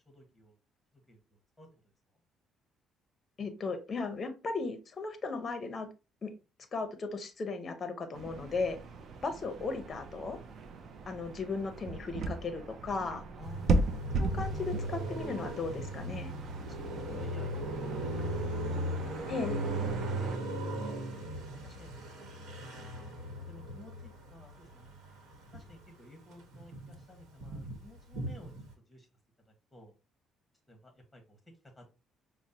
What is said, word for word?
消毒を消毒液を使うってことですか？えっと、いや、やっぱりその人の前でなみ使うとちょっと失礼に当たるかと思うので、バスを降りた後、あの、自分の手に振りかけるとか、ああ、そういう感じで使ってみるのはどうですかね？そうですね。いや、よくええ。ああ、確かにそうですね。ああ、でも気持ちまあ、そうですね。確かに結構有効な気がしたんですが、まあ、気持ちの面をちょっと重視させていただくと、ちょっとやっぱやっぱりこう、席かか